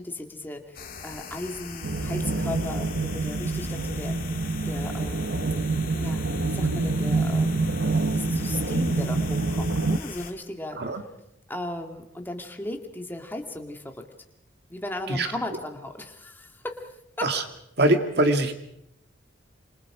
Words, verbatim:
diese, diese äh, Eisenheizkörper, der richtig dafür der, der ähm, ja, wie sagt man denn, der äh, das System, der da hochkommt, ne? So ein richtiger, ähm, und dann schlägt diese Heizung wie verrückt, wie wenn einer Die, mit dem Hammer dran haut. ach, weil die, weil die sich